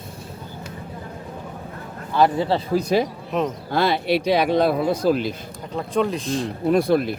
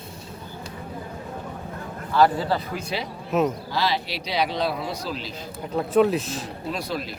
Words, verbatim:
আর যেটা শুইছে হ্যাঁ এইটা এক লাখ হলো চল্লিশ, এক লাখ চল্লিশ, উনচল্লিশ।